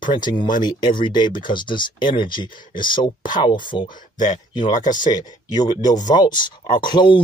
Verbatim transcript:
printing money every day because this energy is so powerful that, you know, like I said, your, your vaults are closed.